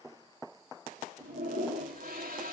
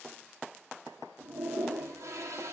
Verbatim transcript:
(no speech)